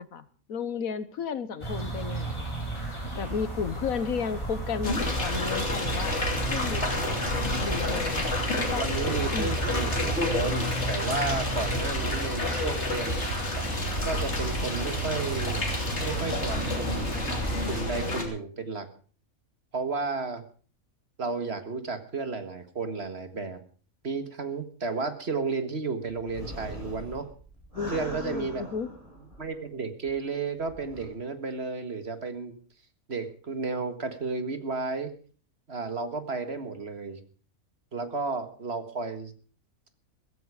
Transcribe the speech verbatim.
ค่ะโรงเรียนเพื่อนสังคมเป็นยังไงแบบมีกลุ่มเพื่อนที่ยังคบกันมาถึงตอนนี้ไหมคะหรือว่าเพิ่งมีตอนนี้มีผู้เดิมแต่ว่าก่อนหน้านี้ช่วงเรียนก็จะเป็นคนไม่ค่อยไม่ค่อยสนับสนุนกลุ่มใดกลุ่มหนึ่งเป็นหลักเพราะว่าเราอยากรู้จักเพื่อนหลายๆคนหลายๆแบบมีทั้งแต่ว่าที่โรงเรียนที่อยู่เป็นโรงเรียนชายล้วนเนาะเพื่อนก็จะมีแบบอือฮึไม่เป็นเด็กเกเรก็เป็นเด็กเนิร์ดไปเลยหรือจะเป็นเด็กแนวกระเทยวิทย์ไว้อ่าเราก็ไปได้หมดเลยแล้วก็เราคอย